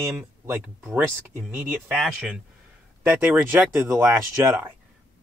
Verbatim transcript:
like brisk, immediate fashion that they rejected The Last Jedi.